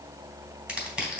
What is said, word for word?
(no speech)